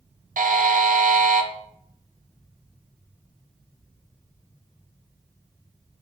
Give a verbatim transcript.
(no speech)